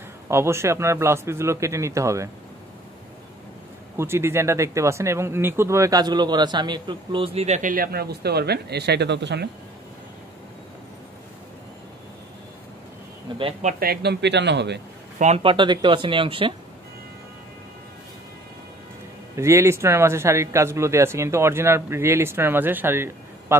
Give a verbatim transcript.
অবশ্যই আপনার ব্লাউজ পিসগুলো কেটে নিতে হবে। কুচি ডিজাইনটা দেখতে পাচ্ছেন এবং নিখুঁতভাবে কাজগুলো করা আছে। আমি একটু ক্লোজলি দেখাইলে আপনারা বুঝতে পারবেন। এই সাইডটা তত সামনে ব্যাক পার্টটা একদম পেটানো হবে। ফ্রন্ট পার্টটা দেখতে পাচ্ছেন এই অংশে রিয়েল স্টোনের মাঝে শাড়ির কাজগুলো দেওয়া আছে, কিন্তু অরিজিনাল রিয়েল স্টোনের মাঝে শাড়ির